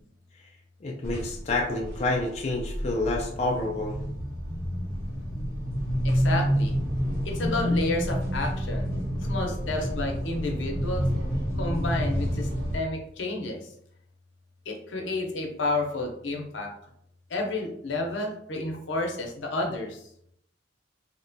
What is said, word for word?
It makes tackling climate change feel less overwhelming. Exactly. It's about layers of action, small steps by individuals combined with systemic changes. It creates a powerful impact. Every level reinforces the others.